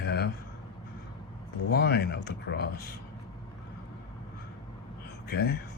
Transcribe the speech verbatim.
have the line of the cross. Okay,